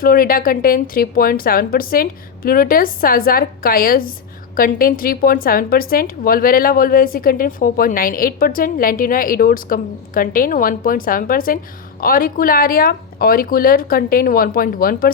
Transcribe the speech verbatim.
Florida contain three point seven percent, Pleurotus sazarchias contain three point seven percent, Volvarella volvaresi contain four point nine eight percent, Lantinoia edodes contain one point seven percent, Auricularia auricular contain one point one percent.